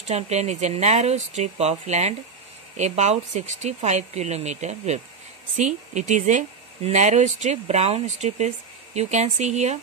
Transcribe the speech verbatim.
Eastern Plain is a narrow strip of land about sixty-five kilometer width. See, it is a narrow strip. Brown strip is, you can see here,